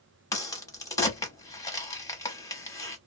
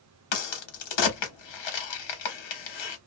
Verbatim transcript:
(no speech)